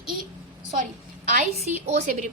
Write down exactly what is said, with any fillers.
E sorry I सी ओ से भी